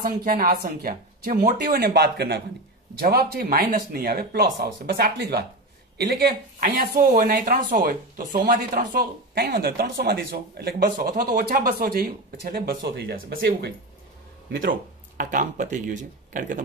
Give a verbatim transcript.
સંખ્યા ને આ સંખ્યા જે મોટી હોય ને બાદ કરી નાખવાની. જવાબ છે માઇનસ નહીં આવે, પ્લસ આવશે. બસ આટલી જ વાત. એટલે કે અહીંયા સો હોય ને અહીં ત્રણસો હોય તો સો માંથી ત્રણસો કઈ વાંધો, ત્રણસો માંથી સો એટલે કે બસો, અથવા તો ઓછા બસો છે છેલ્લે બસો થઈ જશે. બસ એવું કઈ. મિત્રો આ કામ પતી ગયું છે કારણ કે